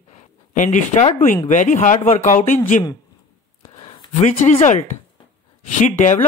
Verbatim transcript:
and start doing very hard workout in gym, which result she developed